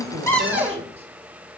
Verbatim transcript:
(no speech)